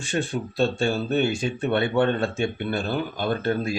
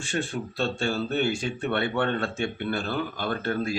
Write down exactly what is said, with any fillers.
புருஷ சூக்தத்தை வந்து இசைத்து வழிபாடு நடத்திய பின்னரும் அவர்கிட்ட இருந்து